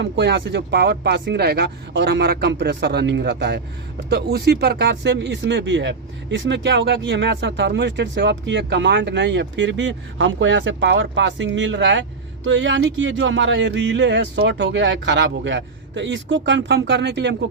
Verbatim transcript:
हमको यहाँ से जो पावर पासिंग रहेगा और हमारा कंप्रेसर रनिंग रहता है। तो उसी प्रकार से इसमें भी है। इसमें क्या होगा कि हमें ऐसा थर्मोस्टेट से ऑफ की ये कमांड नहीं है, फिर भी हमको यहाँ से पावर पासिंग मिल रहा है। तो यानी कि ये जो हमारा ये रिले है शॉर्ट हो गया है, ख़राब हो गया है। तो इसको कंफर्म करने के लिए हमको